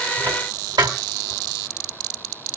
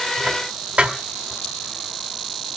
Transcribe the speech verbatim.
(no speech)